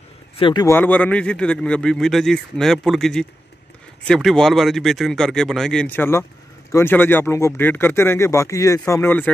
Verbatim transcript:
Safety वाल वगैरह नहीं थी, लेकिन अभी उम्मीद है जी नए पुल की जी सेफ्टी वाल वगैरह जी बेहतरीन करके बनाएंगे इंशाल्लाह। तो इंशाल्लाह जी आप लोगों को अपडेट करते रहेंगे। बाकी ये सामने वाले